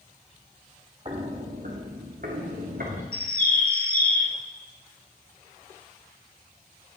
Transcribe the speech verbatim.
(no speech)